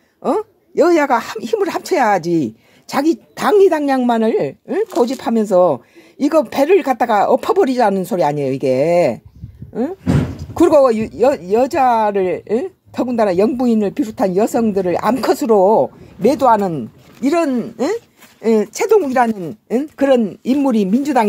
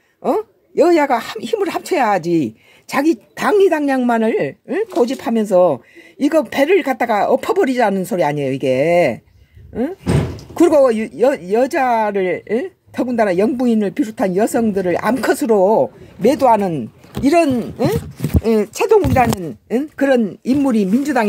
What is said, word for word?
어? 여야가 힘을 합쳐야지. 자기 당리당략만을 응? 고집하면서 이거 배를 갖다가 엎어버리자는 소리 아니에요 이게. 응? 그리고 여, 여자를 응? 더군다나 영부인을 비롯한 여성들을 암컷으로 매도하는 이런 응? 응? 최동욱이라는 응? 그런 인물이 민주당에